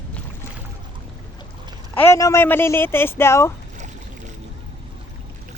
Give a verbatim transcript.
Ayun, oh, may maliliit na isda, oh.